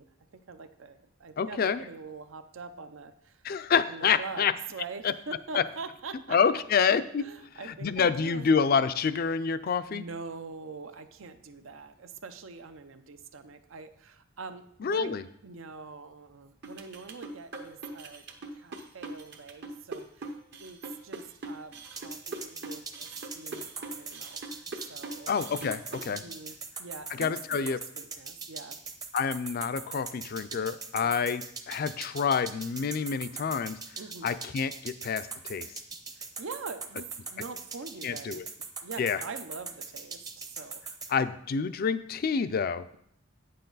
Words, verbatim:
I think I like the. I think I'm Okay. getting a little hopped up on the on the drugs, right? Okay. I D think now I do you do. do a lot of sugar in your coffee? No, I can't do that, especially on an empty stomach. I um what I Really? no, what I normally get is a cafe au lait, so it's just uh, coffee with a steamed almond milk. So, Oh, okay, okay. mm, yeah, I gotta tell no you, sweetness. Yeah. I am not a coffee drinker. I have tried many, many times. I hmm can't get past the taste. Yeah, I, it's I not for you can't do it. then. Yeah, because Yeah. I love the taste. So, I do drink tea though.